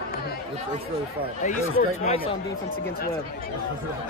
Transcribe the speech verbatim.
It's, it's really fun. Hey, you scored twice on defense against Webb.